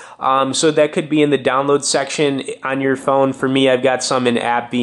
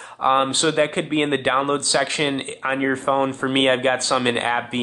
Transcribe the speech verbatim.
Um, so that could be in the download section on your phone. For me, I've got some in AppBee